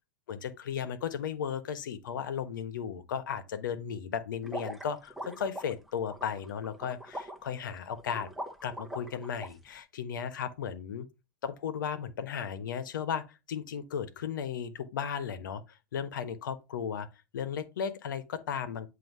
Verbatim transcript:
เหมือนจะเคลียร์มันก็จะไม่เวิร์กอะสิ เพราะว่าอารมณ์ยังอยู่ ก็อาจจะเดินหนีแบบเนียน ๆ ก็ค่อย ๆ เฟด ตัวไปเนาะ แล้วก็ค่อยหาโอกาสกลับมาคุยกันใหม่ ทีเนี้ยครับ เหมือนต้องพูดว่า เหมือนปัญหาอย่างเงี้ย เชื่อว่าจริง ๆ เกิดขึ้นในทุกบ้านแหละเนาะ เรื่องภายในครอบครัว เรื่องเล็ก ๆ อะไรก็ตาม บาง